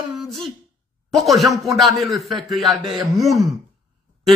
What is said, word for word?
dit, pourquoi j'aime condamner le fait qu'il y a des mouns